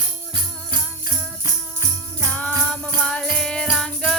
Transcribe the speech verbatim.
ਨਾਮ ਵਾਲੇ ਰੰਗ